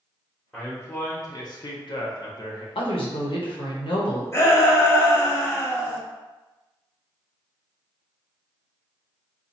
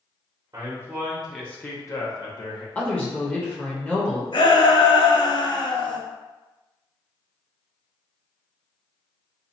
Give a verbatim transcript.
Firefly to escape death at their hands. Others voted for a noble